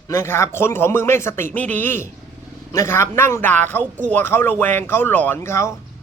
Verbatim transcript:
นะครับคนของมึงแม่งสติไม่ดีนะครับนั่งด่าเขากลัวเขาระแวงเขาหลอนเขา